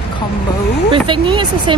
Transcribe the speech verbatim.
combo. We're thinking it's the same